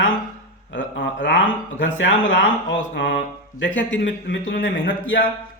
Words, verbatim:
राम राम घनश्याम राम और देखें तीन मित्रों ने मेहनत किया